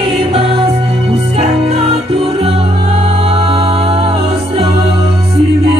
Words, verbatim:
buscando tu rostro, sirviendo.